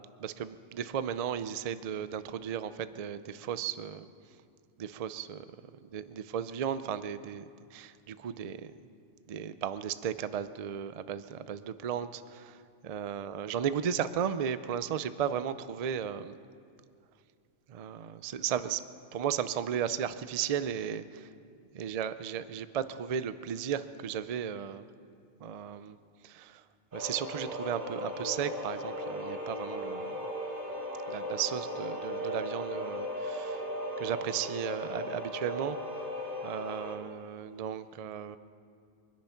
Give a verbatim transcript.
Parce que des fois maintenant ils essayent de- d'introduire en fait des, des fausses, euh, des fausses, euh, des, des fausses viandes, enfin des, des- du coup des, des, par exemple des steaks à base de, à base de, à base de plantes. Euh, j'en ai goûté certains, mais pour l'instant j'ai pas vraiment trouvé. Euh, euh, c'est- ça, pour moi ça me semblait assez artificiel et, et j'ai j'ai- j'ai pas trouvé le plaisir que j'avais. Euh, euh, ouais, c'est surtout j'ai trouvé un peu, un peu sec par exemple. Il n'y avait pas vraiment le- la, la sauce de, de- de la viande euh, que j'apprécie euh, hab- habituellement. Euh, donc, euh,